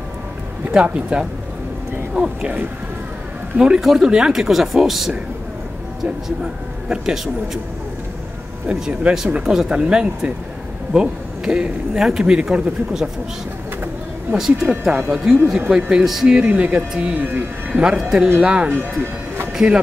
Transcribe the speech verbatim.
Mi capita? Ok. Non ricordo neanche cosa fosse. Cioè, dice, ma perché sono giù? E dice, deve essere una cosa talmente, boh, che neanche mi ricordo più cosa fosse. Ma si trattava di uno di quei pensieri negativi, martellanti, che la